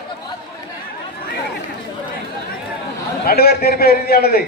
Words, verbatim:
நடுவர் தீர்ப்பு இறுதியானது.